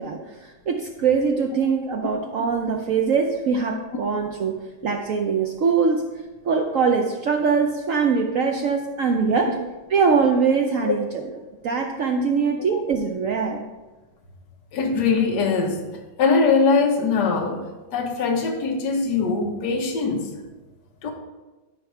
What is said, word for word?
Yeah. It's crazy to think about all the phases we have gone through, like changing schools, col- college struggles, family pressures, and yet we have always had each other. That continuity is rare. It really is. And I realize now that friendship teaches you patience.